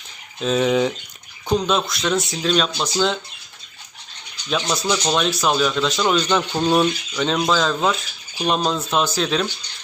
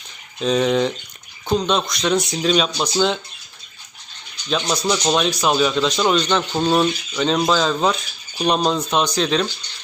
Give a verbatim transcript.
Ee, kum da kuşların sindirim yapmasını yapmasında kolaylık sağlıyor arkadaşlar. O yüzden kumluğun önemi bayağı bir var. Kullanmanızı tavsiye ederim.